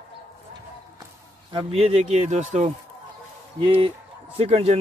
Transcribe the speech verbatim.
अब ये देखिए दोस्तों, ये सेकंड जनरेशन